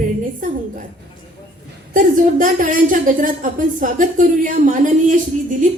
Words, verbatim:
प्रेरणेचा हुंकार. तर जोरदार टाळ्यांच्या गजरात आपण स्वागत करूया माननीय श्री दिलीप